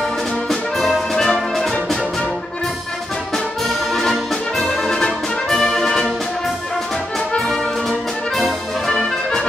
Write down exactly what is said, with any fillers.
(no speech)